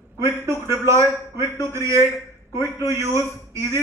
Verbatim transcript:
Quick to deploy, quick to create, quick to use, easy